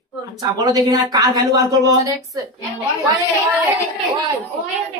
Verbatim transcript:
আচ্ছা বলো দেখি না কার ভ্যালু বার করবো?